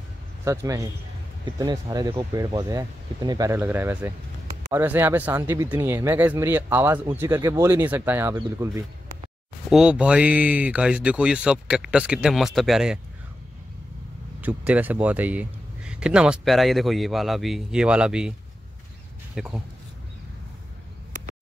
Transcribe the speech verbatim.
सच में ही कितने सारे देखो पेड़ पौधे हैं, कितने प्यारे लग रहे हैं वैसे। और वैसे यहाँ पे शांति भी इतनी है, मैं गाइस मेरी आवाज़ ऊंची करके बोल ही नहीं सकता यहाँ पे बिल्कुल भी। ओ भाई गाइस देखो ये सब कैक्टस कितने मस्त प्यारे हैं, चुपते वैसे बहुत है, ये कितना मस्त प्यारा है। ये देखो ये वाला भी, ये वाला भी देखो।